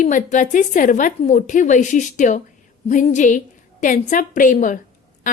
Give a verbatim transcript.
महत्त्वाचे सर्वात मोठे वैशिष्ट्य म्हणजे त्यांचा प्रेमळ